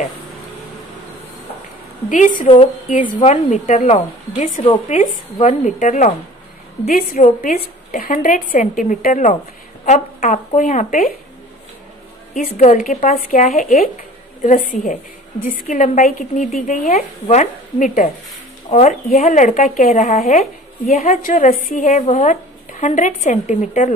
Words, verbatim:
This rope is one meter long. This rope is one meter long. This rope is hundred centimeter long. अब आपको यहाँ पे इस girl के पास क्या है, एक रस्सी है जिसकी लंबाई कितनी दी गई है, वन मीटर। और यह लड़का कह रहा है यह जो रस्सी है वह हंड्रेड सेंटीमीटर